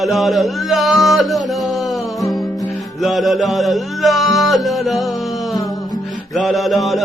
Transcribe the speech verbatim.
La la la la la la la la la la la la la la la